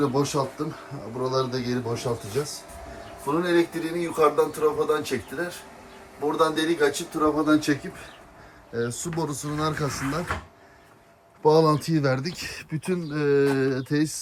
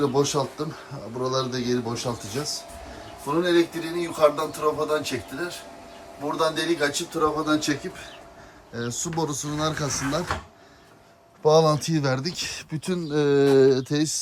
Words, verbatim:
Boşalttım. Buraları da geri boşaltacağız. Bunun elektriğini yukarıdan trafodan çektiler. Buradan delik açıp trafodan çekip e, su borusunun arkasından bağlantıyı verdik. Bütün e, tesis